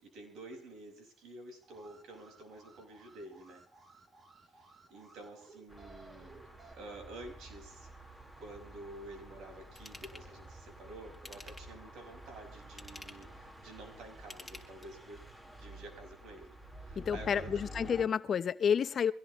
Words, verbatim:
E tem dois meses que eu estou, que eu não estou mais no convívio dele, né? Então, assim, uh, antes, quando ele morava aqui, depois que a gente se separou, eu até tinha muita vontade de, de não estar em casa, talvez por dividir a casa com ele. Então, Aí pera, deixa eu só entender uma coisa. Ele saiu